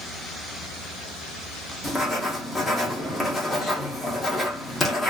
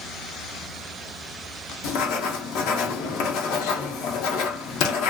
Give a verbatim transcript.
(no speech)